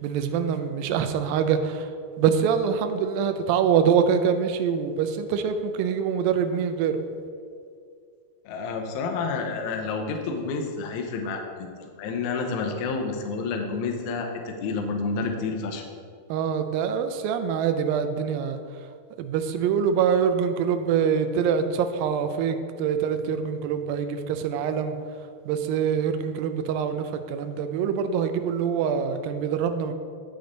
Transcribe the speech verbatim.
بالنسبة لنا مش أحسن حاجة، بس يلا الحمد لله هتتعوض. هو كده كده مشي، وبس أنت شايف ممكن يجيبوا مدرب مين غيره؟ آه، بصراحة أنا أنا لو جبت جوميز هيفرق معاكم جدا، مع إن أنا زملكاوي، بس بقول لك جوميز ده حتة تقيلة برضه، مدرب تقيل فشخ. اه ده بس يا عم عادي بقى الدنيا. بس بيقولوا بقى يورجن كلوب طلعت صفحة فيك، طلعت يورجن كلوب هيجي في كأس العالم. بس يورجن كلوب طلع ونفى الكلام ده. بيقولوا برضه هيجيبوا اللي هو كان بيدربنا